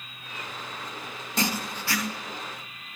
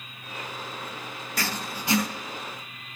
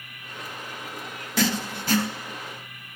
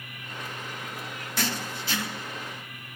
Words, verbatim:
(no speech)